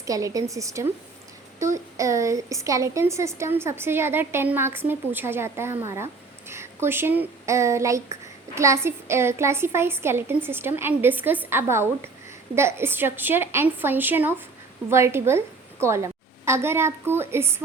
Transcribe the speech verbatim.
Skeleton system. तो skeleton system सबसे ज़्यादा टेन मार्क्स में पूछा जाता है हमारा question, like क्लासिफ classify skeleton system and discuss about the structure and function of vertebral column. अगर आपको इस